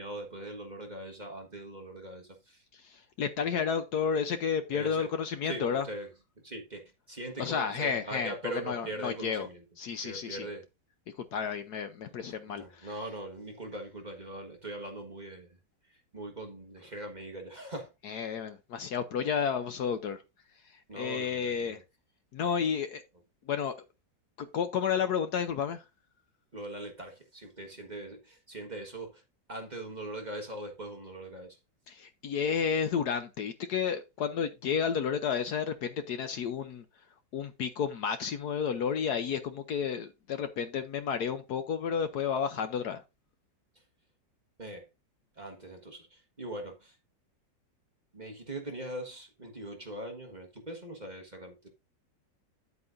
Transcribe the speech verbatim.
Después del dolor de cabeza, antes del dolor de cabeza. Letargia era, doctor, ese que pierde ese, el conocimiento, sí, ¿verdad? Usted, sí, que siente. O sea, je, je, porque no, no llego. Sí, sí, sí, sí. Disculpa, ahí me, me expresé mal. No, no, mi culpa, mi culpa. Yo estoy hablando muy, muy con jerga médica ya. Eh, demasiado pro ya vos, doctor. No, eh, no, y eh, bueno, ¿cómo era la pregunta? Disculpame. Lo de la letargia, si usted siente, siente eso antes de un dolor de cabeza o después de un dolor de cabeza. Y es durante, viste que cuando llega el dolor de cabeza de repente tiene así un, un pico máximo de dolor y ahí es como que de repente me mareo un poco, pero después va bajando otra vez. Eh, antes entonces. Y bueno, me dijiste que tenías veintiocho años, ¿verdad? Tu peso no sabes exactamente.